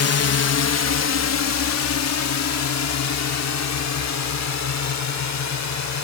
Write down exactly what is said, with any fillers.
(no speech)